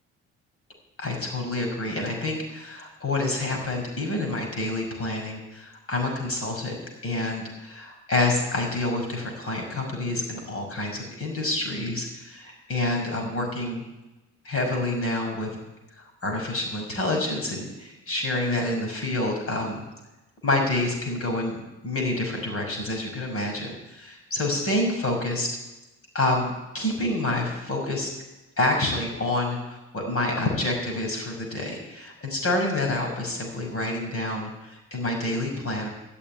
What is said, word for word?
I totally agree, and I think what has happened, even in my daily planning, I'm a consultant, and as I deal with different client companies in all kinds of industries, and I'm working heavily now with artificial intelligence and sharing that in the field, um, my days can go in many different directions, as you can imagine. So staying focused, um, keeping my focus actually on what my objective is for the day, and starting that out by simply writing down in my daily planner